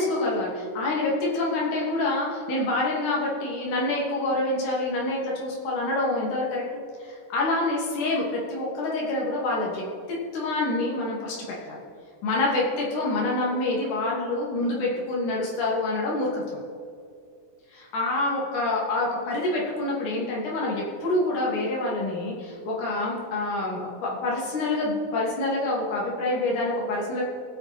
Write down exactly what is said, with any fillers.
చేసుకోగలగాలి. ఆయన వ్యక్తిత్వం కంటే కూడా నేను భార్యను కాబట్టి నన్నే ఎక్కువ గౌరవించాలి, నన్నే ఇట్లా చూసుకోవాలి అనడం ఎంతవరకు కరెక్ట్? అలానే సేమ్ ప్రతి ఒక్కరి దగ్గర కూడా వాళ్ళ వ్యక్తిత్వాన్ని మనం ఫస్ట్ పెట్టాలి. మన వ్యక్తిత్వం మన నమ్మేది వాళ్ళు ముందు పెట్టుకుని నడుస్తారు అనడం మూర్ఖత్వం. ఆ ఒక ఆ పరిధి పెట్టుకున్నప్పుడు ఏంటంటే మనం ఎప్పుడూ కూడా వేరే వాళ్ళని ఒక పర్సనల్గా పర్సనల్గా ఒక అభిప్రాయ భేదానికి ఒక పర్సనల్